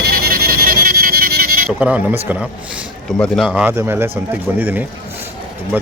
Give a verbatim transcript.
ಚೌಕರ ನಮಸ್ಕಾರ. ತುಂಬ ದಿನ ಆದ ಮೇಲೆ ಸಂತಿಗೆ ಬಂದಿದ್ದೀನಿ. ತುಂಬ